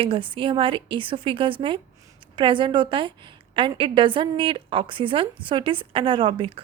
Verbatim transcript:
Oesophagus, ये हमारे oesophagus में प्रेजेंट होता है and it doesn't need oxygen, so it is anaerobic.